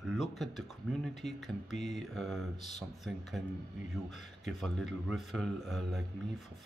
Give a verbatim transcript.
Look at the community can be uh, something. Can you give a little refill uh, like me for